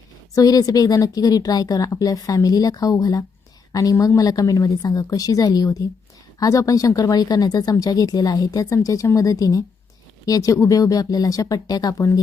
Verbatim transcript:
सो ही recipe एकदा नक्की घरी ट्राय करा, आपल्या फॅमिलीला खाऊ घाला आणि मग मला कमेंटमध्ये सांगा कशी झाली होती। हा जो आपण शंकरपाळी करण्याचा चमचा घेतलेला आहे त्या चमच्याच्या मदतीने याचे उभे उभे आपल्याला अशा पट्ट्या कापून घे